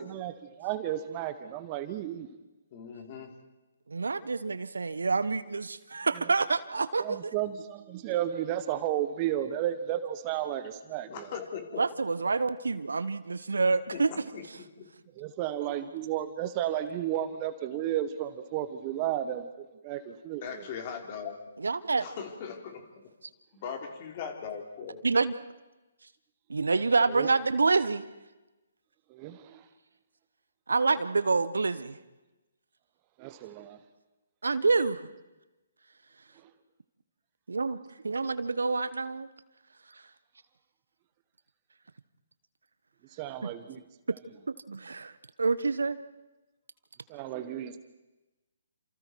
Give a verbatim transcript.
Smacking. I hear smacking. I'm like, he eating. Mm-hmm. Not this nigga saying, yeah, I'm eating this. Some, some, something tells me that's a whole meal. That ain't, that don't sound like a snack, bro. Lester was right on cue. I'm eating a snack. That sound like you warm. That sound like you warming up the ribs from the Fourth of July that was in the back of the refrigerator. Actually, a hot dog. Y'all had barbecued hot dog. Boy. You know, you know, you gotta bring out the glizzy. Yeah. I like a big old glizzy. That's a lie. I do. You don't, you don't like a big old hot dog? You sound like you eat spam. What you say? You sound like you eat.